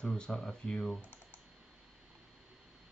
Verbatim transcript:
through a few